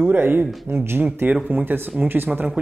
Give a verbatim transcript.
dura aí um dia inteiro com muitas, muitíssima tranquilidade.